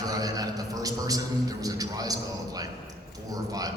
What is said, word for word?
After I added the first person, there was a dry spell of like four or five